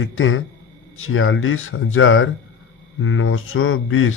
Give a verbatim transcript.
छियालीस हजार नौ सौ बीस।